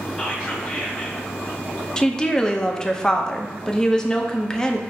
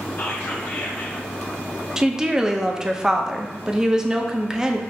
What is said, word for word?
She dearly loved her father, but he was no companion.